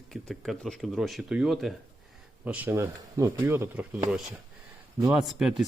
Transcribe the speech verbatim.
Така трошки дорожча Toyota машина, ну Toyota трошки дорожча. двадцять п'ять